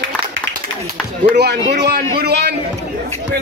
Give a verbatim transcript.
Good one, good one, good one.